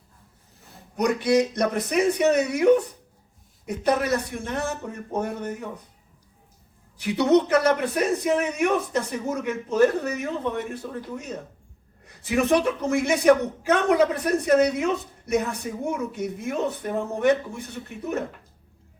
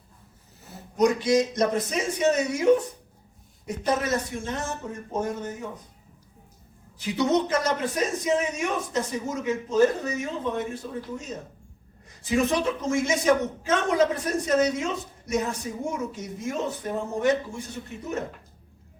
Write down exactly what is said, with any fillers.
Porque la presencia de Dios está relacionada con el poder de Dios. Si tú buscas la presencia de Dios, te aseguro que el poder de Dios va a venir sobre tu vida. Si nosotros como iglesia buscamos la presencia de Dios, les aseguro que Dios se va a mover, como dice su Escritura.